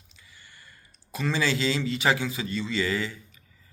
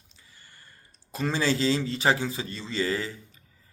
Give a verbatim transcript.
국민의힘 이 차 경선 이후에